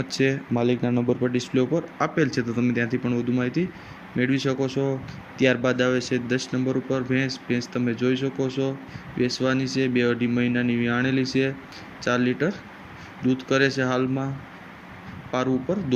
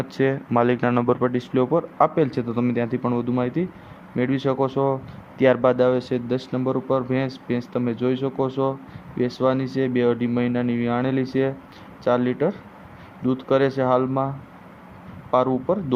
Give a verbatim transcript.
છે, માલિકના નંબર પર ડિસ્પ્લે ઉપર આપેલ છે, તો તમે ત્યાંથી પણ વધુ માહિતી મેળવી શકો છો। ત્યારબાદ આવે છે દસ નંબર ઉપર ભેંસ ભેંસ તમે જોઈ શકો છો, વેચવાની છે, બે અઢી મહિનાની વિયાણેલી છે, ચાર લીટર દૂધ કરે છે, હાલમાં પારું ઉપર